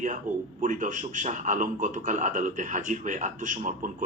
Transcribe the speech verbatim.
ও পরিদর্শক শাহ আলম গতকাল আদালতে হাজির হয়ে আত্মসমর্পণ